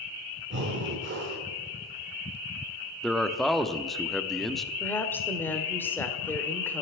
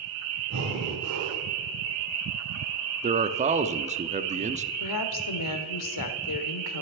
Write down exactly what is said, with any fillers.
There are thousands who have the instinct. Perhaps the man who sat there in